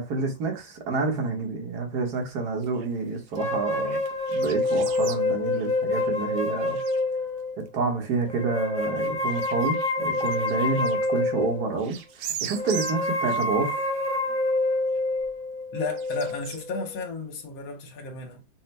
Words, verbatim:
في السناكس انا عارف انا هجيب ايه. يعني في السناكس انا ذوقي الصراحه بقيت مؤخرا بميل للحاجات اللي هي الطعم فيها كده يكون قوي ويكون باين وما تكونش اوفر قوي. شفت السناكس بتاعت ابو عوف؟ لا لا، انا شفتها فعلا بس ما جربتش حاجه منها.